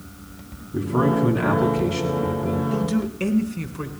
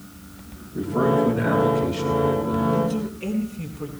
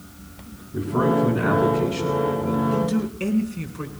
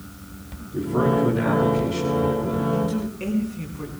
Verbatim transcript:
Referring to an application. I'll do anything for you.